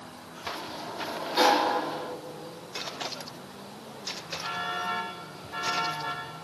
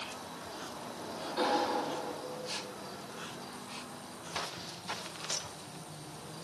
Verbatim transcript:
(no speech)